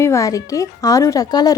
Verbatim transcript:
వారికి ఆరు రకాల